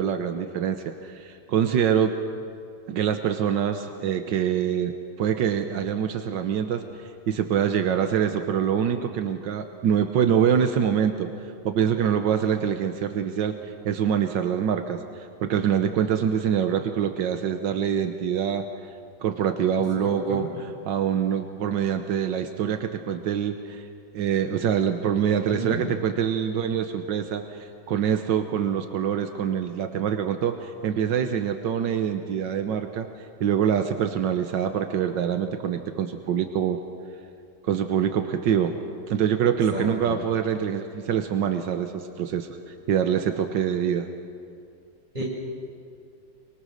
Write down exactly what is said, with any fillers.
la gran diferencia. Considero que las personas, eh, que puede que haya muchas herramientas y se pueda llegar a hacer eso, pero lo único que nunca, no, he- pues, no veo en este momento, o pienso que no lo puede hacer la inteligencia artificial, es humanizar las marcas, porque al final de cuentas un diseñador gráfico lo que hace es darle identidad corporativa a un logo, a un, por mediante la historia que te cuente el, eh, o sea, la- por mediante la historia que te cuente el dueño de su empresa, con esto, con los colores, con el- la temática, con todo, empieza a diseñar toda una identidad de marca y luego la hace personalizada para que verdaderamente conecte con su público, con su público objetivo. Entonces yo creo que lo que nunca va a Exacto. poder la inteligencia artificial es humanizar esos procesos y darle ese toque de vida. Sí,